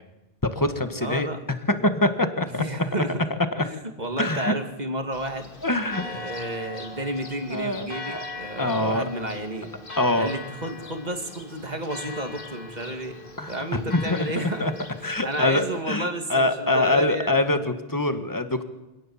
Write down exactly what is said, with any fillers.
طب خُد آه خمسينية. لأ. والله أنت عارف في مرّة واحد آآ ادّاني ميتين جنيه في جيبي آآ واحد من آه، العيّانين، قال لي: "ت آه. خُد خُد بس خُد دي حاجة بسيطة يا دكتور." مش عارف إيه، يا عم أنت بتعمل إيه؟ أنا أنا عايزهم والله بس مش أ الدرجة دي أ يعني. أنا دكتور، دك